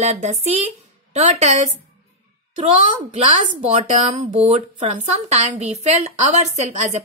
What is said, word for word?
The sea turtles throw glass bottom boat. From some time we felt ourselves as a